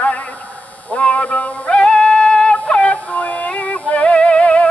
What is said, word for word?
Or the